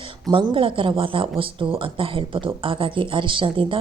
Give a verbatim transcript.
ಮಂಗಳಕರವಾದ ವಸ್ತು ಅಂತ ಹೇಳ್ಬೋದು. ಹಾಗಾಗಿ ಅರಿಶಿಣದಿಂದ